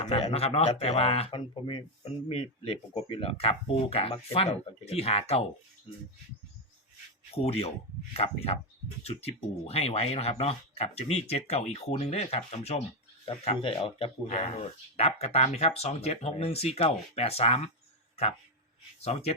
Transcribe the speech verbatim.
นั้นนะครับเนาะแต่ว่ามันผมมีมันมีเหล็กประกบอยู่แล้วครับปูกับฟันที่หาเก้าคู่เดียวครับนี่ครับชุดที่ปูให้ไว้นะครับเนาะครับจะมีเจ็ดเก้าอีกคู่หนึ่งด้วยครับท่านผู้ชมจับปูใส่เอาจับปูใส่เอาดับกระตามนี่ครับสองเจ็ดหกหนึ่งสี่เก้าแปดสามครับสองเจ็ด